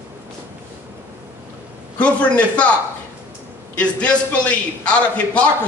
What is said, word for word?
Kufr nifaq is disbelief out of hypocrisy.